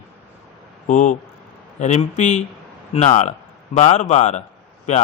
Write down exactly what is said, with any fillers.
ਉਹ ਰਿੰਪੀ ਨਾਲ ਬਾਰ-ਬਾਰ